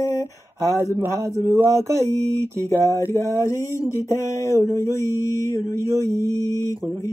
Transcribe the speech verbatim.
弾む弾む若いチカチカ信じて、おのいろい、おのいろい、この日